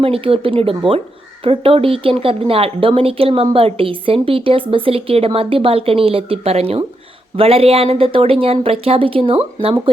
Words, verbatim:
മണിക്കൂർ പിന്നിടുമ്പോൾ പ്രൊട്ടോഡീക്കൻ കർദിനാൾ ഡൊമിനിക്കൽ മമ്പാർട്ടി saint Peter's ബസിലിക്കയുടെ മധ്യ ബാൽക്കണിയിലെത്തി പറഞ്ഞു, വളരെ ആനന്ദത്തോടെ ഞാൻ പ്രഖ്യാപിക്കുന്നു, നമുക്ക്